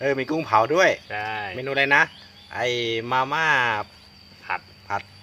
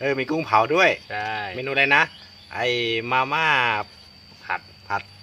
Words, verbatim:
เออมีกุ้งเผาด้วยใช่เมนูอะไรนะไอ้มาม่าผัดผัด